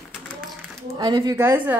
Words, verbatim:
And if you guys uh,